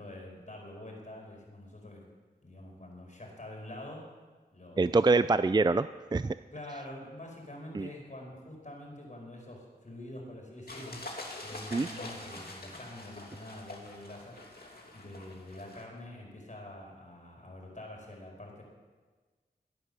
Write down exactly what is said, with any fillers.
de darle vuelta, le decimos nosotros que, digamos, cuando ya está de un lado... Lo... El toque del parrillero, ¿no? Claro, básicamente mm. es cuando, justamente cuando esos fluidos, por así decirlo, ¿Mm? de, de la carne empieza a, a brotar hacia la parte